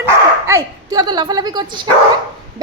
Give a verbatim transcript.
এই তুই অত লাফালাফি করছিস কেন?